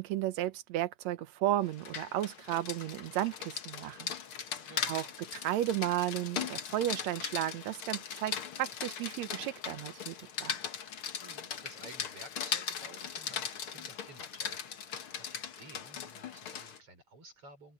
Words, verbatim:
Kinder selbst Werkzeuge formen oder Ausgrabungen in Sandkisten machen. Auch Getreide mahlen oder Feuerstein schlagen, das Ganze zeigt praktisch, wie viel Geschick damals nötig war. Mhm. Das eigene Werkzeug bauen kann man Kinder helfen. Ich habe gesehen, wir hatten so eine kleine Ausgrabung